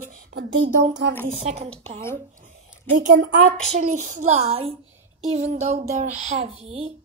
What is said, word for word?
but they don't have the second pair. They can actually fly, even though they're heavy.